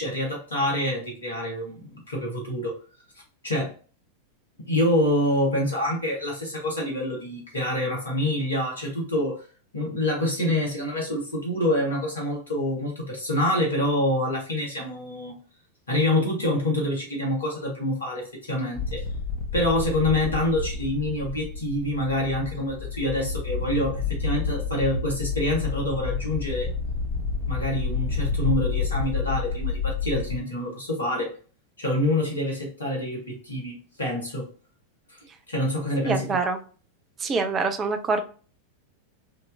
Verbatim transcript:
cioè, riadattare e ricreare un proprio futuro. Cioè, io penso anche la stessa cosa a livello di creare una famiglia, cioè tutto, la questione secondo me sul futuro è una cosa molto, molto personale, però alla fine siamo, arriviamo tutti a un punto dove ci chiediamo cosa dobbiamo fare effettivamente. Però secondo me dandoci dei mini obiettivi, magari anche come ho detto io adesso che voglio effettivamente fare questa esperienza, però devo raggiungere magari un certo numero di esami da dare prima di partire, altrimenti non lo posso fare. Cioè ognuno si deve settare degli obiettivi, penso. Cioè non so cosa ne Sì, è pensi tu. vero. Sì, è vero, sono d'accordo.